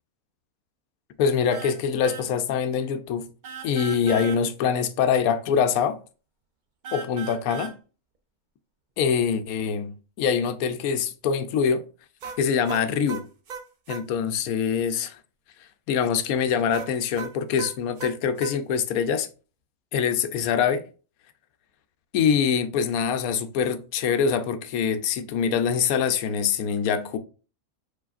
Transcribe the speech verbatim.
Pues mira que es que yo la vez pasada estaba viendo en YouTube y hay unos planes para ir a Curazao o Punta Cana, eh, eh, y hay un hotel que es todo incluido que se llama Riu. Entonces, digamos que me llama la atención porque es un hotel creo que cinco estrellas, él es, es árabe. Y pues nada, o sea, súper chévere, o sea, porque si tú miras las instalaciones, tienen jacuzzi,